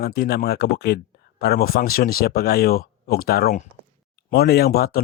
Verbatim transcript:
ang tina mga kabukid para mo function siya pag-ayo og tarong. Mao na yang buhaton